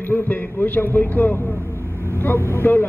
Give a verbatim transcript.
cơ thể của trong phi cơ không, đó là